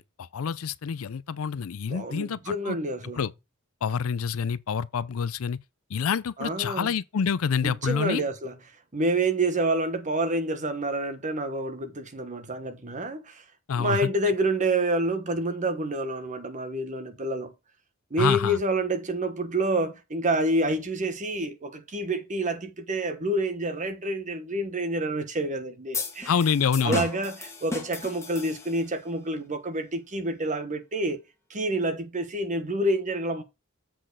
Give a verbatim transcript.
ఆలోచిస్తేనే ఎంత బావుంటుందని. In wow! దీంతో పాటు నిజంగా అండి అసల. ఇప్పుడు 'పవర్ రేంజర్స్' గాని, 'పవర్ పాప్ గర్ల్స్' గాని ఇలాంటివి ఆ! కూడా చాలా ఎక్కువుండేవి కదండీ నిజంగా అప్పట్లోని. అండి అసల. మేమేం జేసేవాళ్ళం అంటే 'పవర్ రేంజర్స్' అన్నారంటే నాకొకటి గుర్తొచ్చిందనమాట సంఘటన. మా అవును. ఇంటి దగ్గరుండేవాళ్ళు పది మంది దాకా ఉండేవాళ్ళం అనమాట మా వీధిలోనే పిల్లలం. మేమేం ఆహా! జేసేవాళ్ళంటే చిన్నప్పట్లో ఇంకా అయి అయి చూసేసి ఒక కీ బెట్టి ఇలా తిప్పితే blue ranger, red ranger, green ranger అని వచ్చేవి గదండీ. అవునండి. అవునవును. అలాగా ఒక చెక్క ముక్కలు తీసుకొని, చెక్క ముక్కలకి బొక్క బెట్టి, కీ బెట్టేలాగా బెట్టి, కీని ఇలా తిప్పేసి నేను బ్లూ రేంజర్ ఇలా